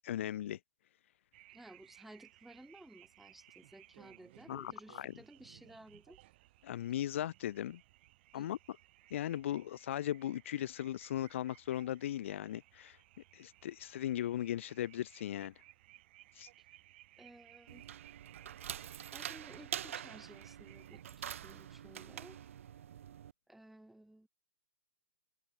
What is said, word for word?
önemli. Ha, bu saydıklarından mı işte zeka dedim, Ha, dürüstlük dedim, bir şey daha dedim. yani mizah dedim Hı. ama yani bu sadece bu üçüyle sınırlı, sınırlı kalmak zorunda değil yani. İste, istediğin gibi bunu genişletebilirsin yani. Ee, ben şimdi ülke çerçevesinde bir düşünüyorum şöyle. Ee,